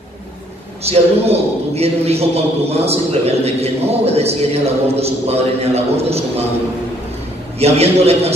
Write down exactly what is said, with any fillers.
Si alguno tuviera un hijo contumaz y rebelde que no obedeciera a la voz de su padre ni a la voz de su madre, y habiéndole